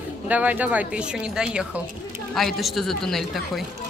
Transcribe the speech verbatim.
Давай, давай, ты еще не доехал. А это что за туннель такой?